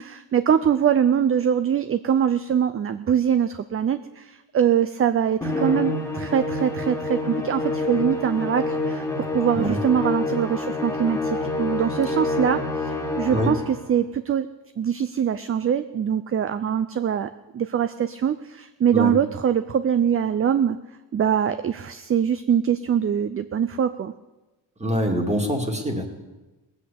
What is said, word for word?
Mais quand on voit le monde d'aujourd'hui et comment justement on a bousillé notre planète, heu, ça va être quand même très, très, très, très compliqué. En fait, il faut limite un miracle pour pouvoir justement ralentir le réchauffement climatique. Donc dans ce sens-là, je Oui, pense que c'est plutôt difficile à changer, donc heu, à ralentir la déforestation. Mais dans ouais. l'autre, le problème lié à l'homme, bah, il f c'est juste une question de de bonne foi, quoi. Ouais, de bon sens aussi, bien.